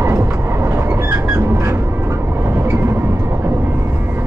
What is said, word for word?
(no speech)